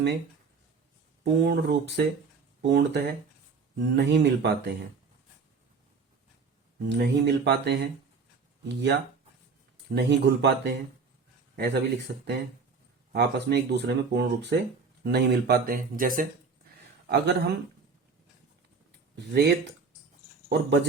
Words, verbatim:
में पूर्ण रूप से पूर्णतः नहीं मिल पाते हैं नहीं मिल पाते हैं या नहीं घुल पाते हैं, ऐसा भी लिख सकते हैं। आपस में एक दूसरे में पूर्ण रूप से नहीं मिल पाते हैं। जैसे अगर हम रेत और बजरी